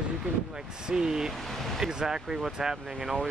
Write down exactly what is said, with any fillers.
You can like see exactly what's happening and always